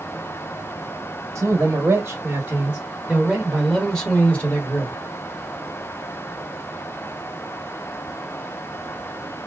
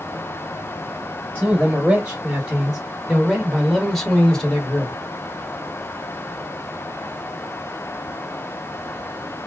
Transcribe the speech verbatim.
Some of them are rich, they have teens. They were written by loving swings to their group.